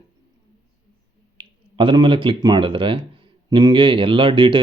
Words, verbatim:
ಅದರ ಮೇಲೆ ಕ್ಲಿಕ್ ಮಾಡಿದ್ರೆ ನಿಮಗೆ ಎಲ್ಲ ಡೀಟೇಲ್